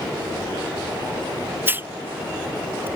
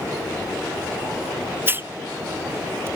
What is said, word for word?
(no speech)